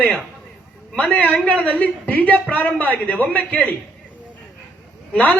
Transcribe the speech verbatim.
ಮನೆಯ ಅಂಗಳದಲ್ಲಿ ಡಿಜೆ ಪ್ರಾರಂಭ ಆಗಿದೆ. ಒಮ್ಮೆ ಕೇಳಿ. ನಾನು